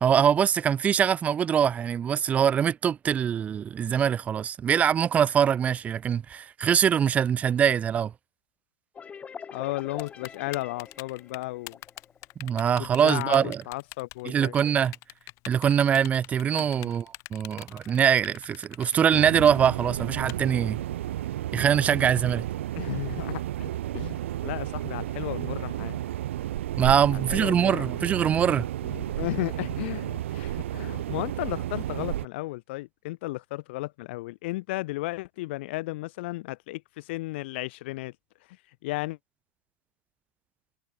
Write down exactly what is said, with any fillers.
هو هو بص، كان في شغف موجود راح يعني. بص اللي هو رميت توبة ال- الزمالك خلاص، بيلعب ممكن اتفرج ماشي، لكن خسر مش هد- مش هتضايق زي الاول. اه، اللي هو متبقاش قاعد على اعصابك بقى و... ما خلاص وتزعق بقى. وتتعصب اللي والحاجات دي. كنا اللي كنا مع- معتبرينه نا- في- في- الاسطوره للنادي راح بقى خلاص، مفيش حد تاني يخلينا نشجع الزمالك. لا يا صاحبي، على الحلوه والمره في حياتي. ما على مفيش الحلوه غير مر والمره. مفيش غير مر. ما هو انت اللي اخترت غلط من الاول. طيب انت اللي اخترت غلط من الاول. انت دلوقتي بني ادم مثلا هتلاقيك في سن العشرينات يعني.